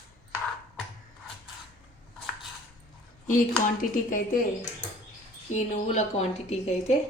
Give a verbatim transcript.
ఈ క్వాంటిటీకి అయితే ఈ నువ్వుల క్వాంటిటీకి అయితే